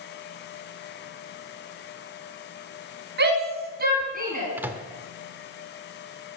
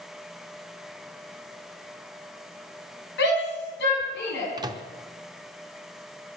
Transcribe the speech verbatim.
Fister penis.